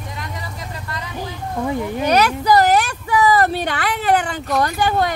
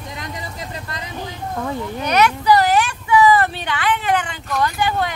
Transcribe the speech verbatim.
¿Serán de los que preparan? Oye, ¡eso, eso! Mira, en el arrancón se fue.